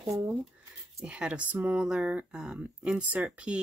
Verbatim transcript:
hole. It had a smaller um, insert piece.